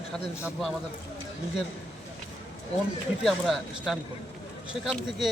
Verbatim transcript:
স্বাধীন থাকবো, আমাদের নিজের ওন ফিটে আমরা স্ট্যান্ড করব। সেখান থেকে